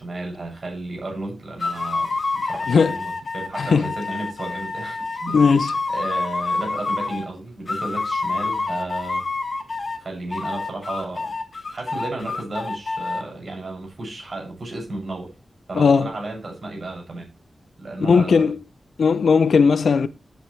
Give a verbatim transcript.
شمال هخلي ارنولد لان انا حتى لو نسيت انا بس هو جامد ماشي. ده في الابر باك يمين قصدي. بالنسبه للباك الشمال هخلي مين؟ انا بصراحه حاسس ان دايما المركز ده مش يعني ما فيهوش ما فيهوش اسم منور. فلو اقترح عليا انت اسماء يبقى تمام. لان ممكن ممكن مثلا